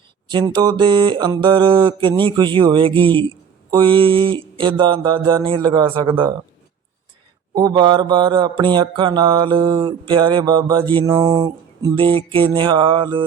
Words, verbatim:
ਚਿੰਤੋ ਦੇ ਅੰਦਰ ਕਿੰਨੀ ਖੁਸ਼ੀ ਹੋਵੇਗੀ ਕੋਈ ਇਹਦਾ ਅੰਦਾਜ਼ਾ ਨਹੀਂ ਲਗਾ ਸਕਦਾ। ਉਹ ਬਾਰ ਬਾਰ ਆਪਣੀ ਅੱਖਾਂ ਨਾਲ ਪਿਆਰੇ ਬਾਬਾ ਜੀ ਨੂੰ ਦੇਖ ਕੇ ਨਿਹਾਲ